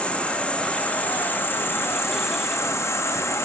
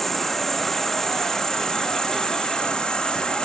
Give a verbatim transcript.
(no speech)